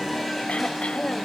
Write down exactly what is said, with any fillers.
(no speech)